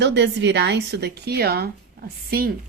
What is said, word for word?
eu desvirar isso daqui, ó, assim,